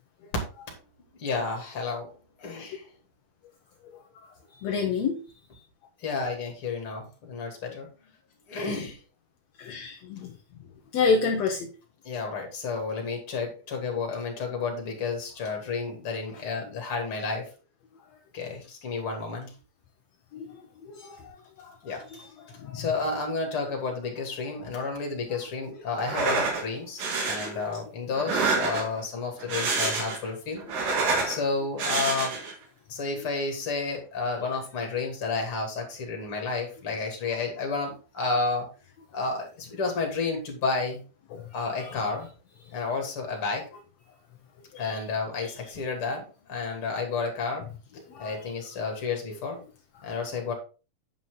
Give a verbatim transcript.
Yeah, hello. Good evening. Yeah, I can hear you now. Now it's better. Yeah, you can proceed. Yeah, right. So let me check, talk about. I mean, talk about the biggest uh, dream that in uh, that I had in my life. Okay, just give me one moment. Yeah. So uh, I'm gonna talk about the biggest dream, and not only the biggest dream. Uh, I have a lot of dreams, and uh, in those, uh, some of the dreams I have fulfilled. So, uh, so if I say uh, one of my dreams that I have succeeded in my life, like actually, I, I want to, uh, uh, it was my dream to buy uh, a car and also a bike, and um, I succeeded that, and uh, I bought a car. I think it's uh, two years before, and also I bought